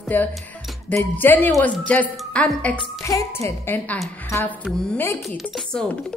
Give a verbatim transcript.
The, the journey was just unexpected and I have to make it. So